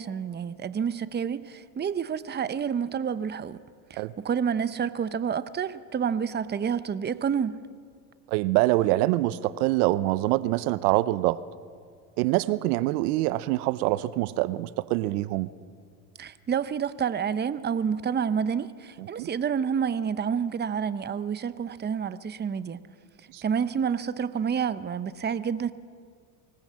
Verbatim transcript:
عشان يعني تقدّمي الشكاوي، بيدّي فرصة حقيقية للمطالبة بالحقوق، حلو. وكل ما الناس شاركوا وتابعوا أكتر طبعًا بيصعب تجاهل تطبيق القانون. طيب بقى لو الإعلام المستقل أو المنظمات دي مثلًا اتعرضوا لضغط، الناس ممكن يعملوا إيه عشان يحافظوا على صوت مستق مستقل ليهم؟ لو في ضغط على الإعلام أو المجتمع المدني، الناس اهم. يقدروا إن هم يعني يدعموهم كده علني أو يشاركوا محتواهم على السوشيال ميديا. كمان في منصات رقمية بتساعد جدًا